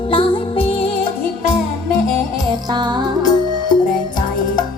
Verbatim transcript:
หลายปีที่แป้นแม่ตาแรงใจ